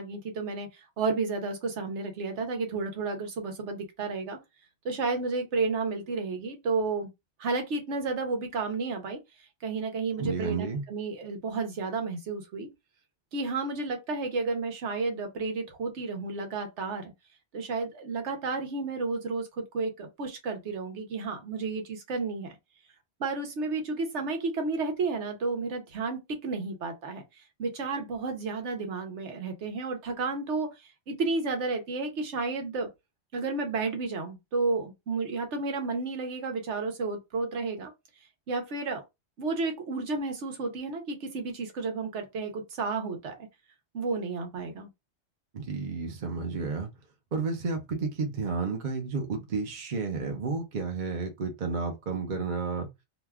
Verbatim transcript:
लगी थी तो मैंने और भी ज़्यादा उसको सामने रख लिया था ताकि थोड़ा-थोड़ा अगर सुबह-सुबह दिखता रहेगा, तो शायद मुझे एक प्रेरणा मिलती रहेगी। तो हालाँकि इतना ज़्यादा वो भी काम नहीं आ पाई, कहीं न कहीं मुझे हाँ जी, हाँ प्रेरणा जी। की कमी अ, बहुत ज़्यादा महसूस हुई कि हाँ, मुझे लगता है कि अगर मैं शायद प्रेरित होती रहूँ लगातार, तो शायद लगातार ही मैं रोज़-रोज़ खुद को एक पुश करती रहूँगी कि हाँ, मुझे ये चीज़ करनी है। पर उसमें भी चूँकि समय की कमी रहती है ना, तो मेरा ध्यान टिक नहीं पाता है। विचार बहुत ज़्यादा दिमाग में रहते हैं और थकान तो इतनी ज़्यादा रहती है कि शायद अगर मैं बैठ भी जाऊँ, तो मु या तो मेरा मन नहीं लगेगा, विचारों से ओत-प्रोत रहेगा या फिर वो जो एक ऊर्जा महसूस होती है ना कि किसी भी चीज़ को जब हम करते हैं, एक उत्साह होता है, वो नहीं आ पाएगा। जी, समझ गया। और वैसे आपके देखिए ध्यान का एक जो उद्देश्य है, वो क्या है? कोई तनाव कम करना